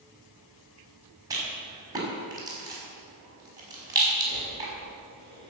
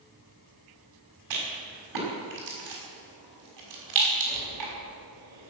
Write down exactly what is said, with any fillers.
(no speech)